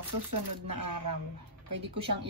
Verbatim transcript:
susunod na araw. Pwede ko siyang